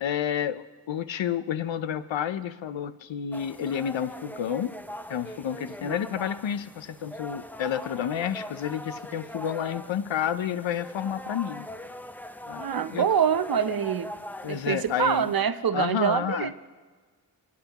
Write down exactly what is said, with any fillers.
É, o tio, o irmão do meu pai, ele falou que ele ia me dar um fogão, é um fogão que ele tem lá, ele trabalha com isso, consertando eletrodomésticos, ele disse que tem um fogão lá empancado e ele vai reformar para mim. Ah, Eu, boa, olha aí. É pois é, principal, aí, né? Fogão e aham, geladeira.